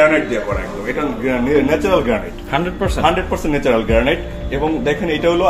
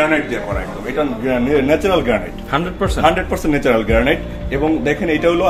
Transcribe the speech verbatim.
Granite দিয়ে করা একদম, এটা natural granite, hundred percent hundred percent natural granite. এবং দেখেন এটা হলো